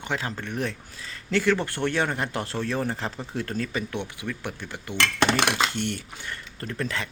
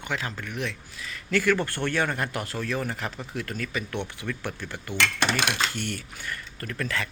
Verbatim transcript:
ค่อยทำไปเรื่อยๆนี่คือระบบโซเยลในการต่อโซเยลนะครับก็คือตัวนี้เป็นตัวสวิตช์เปิดปิดประตูตัวนี้เป็นคีย์ตัวนี้เป็นแท็ก